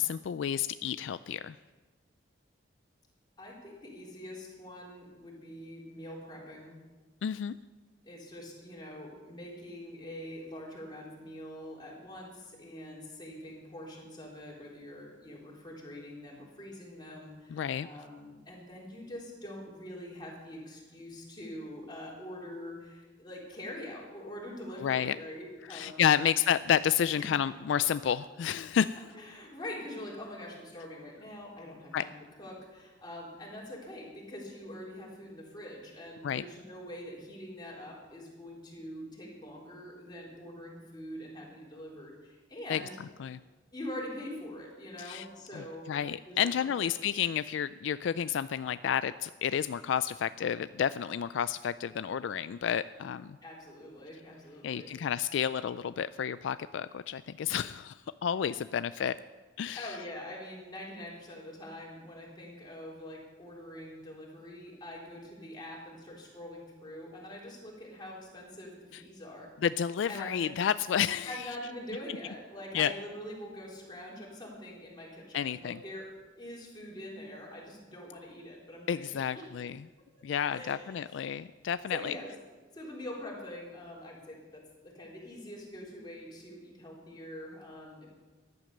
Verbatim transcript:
Simple ways to eat healthier. I think the easiest one would be meal prepping. Hmm. It's just, you know, making a larger amount of meal at once and saving portions of it, whether you're, you know, refrigerating them or freezing them. Right. Um, and then you just don't really have the excuse to uh, order like carry out or order delivery, Right. right? Um, Yeah, it makes that that decision kind of more simple. Right, because 'cause you're like, "Oh my gosh, I'm starving right now. I don't have Right. time to cook." Um, and that's okay because you already have food in the fridge, and Right. there's no way that heating that up is going to take longer than ordering food and having it delivered. And Exactly. you already paid for it, you know? So Right. there's And no generally argument. speaking, if you're you're cooking something like that, it's it is more cost effective. It definitely more cost effective than ordering, but um Absolutely, yeah, you absolutely. can kind of scale it a little bit for your pocketbook, which I think is always a benefit. Oh, yeah, I mean, ninety-nine percent of the time when I think of, like, ordering delivery, I go to the app and start scrolling through, and then I just look at how expensive the fees are, The delivery, and that's what I'm not even doing it, like, I Yeah, literally will go scrounge up something in my kitchen, like, anything. there is food in there, I just don't wanna eat it, but I'm doing it. Exactly. Yeah, definitely, So, definitely. yes, so the meal prep thing, um, I would say that that's the kind of the easiest go-to way to eat healthier, um